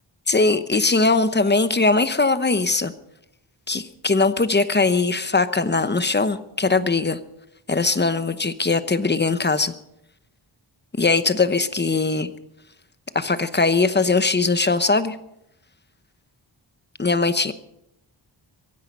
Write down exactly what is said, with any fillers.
Sim, e tinha um também que minha mãe falava isso, que, que não podia cair faca na- no chão, que era briga. Era sinônimo de que ia ter briga em casa. E aí toda vez que a faca caía, fazia um X no chão, sabe? Minha mãe tinha.